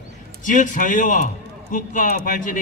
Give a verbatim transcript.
지역 사회와 국가 발전에